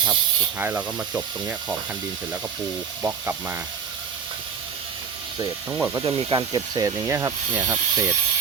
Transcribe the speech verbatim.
ครับสุดท้ายเราก็มาจบตรงนี้ของคันดินเสร็จแล้วก็ปูบล็อกกลับมาเศษทั้งหมดก็จะมีการเก็บเศษอย่างเงี้ยครับเนี่ยครับเศษ